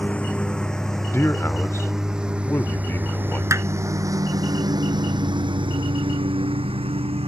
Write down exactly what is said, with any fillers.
Dear Alex, will you be my wife?